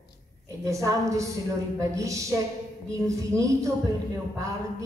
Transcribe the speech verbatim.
E De Santis lo ribadisce, l'infinito per Leopardi